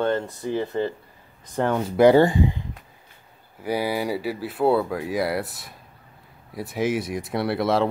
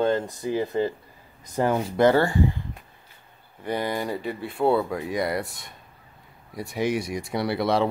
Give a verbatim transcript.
and see if it sounds better than it did before. But yeah, it's it's hazy. It's gonna make a lot of